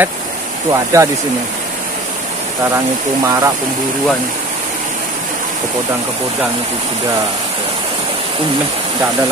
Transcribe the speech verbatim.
itu ada di sini. Sekarang itu marak pemburuan kepodang-kepodang itu sudah punah, tidak ada